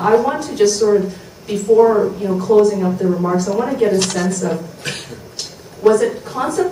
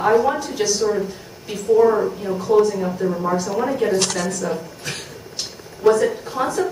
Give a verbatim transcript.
I want to just sort of, before you know closing up the remarks, I want to get a sense of, was it concept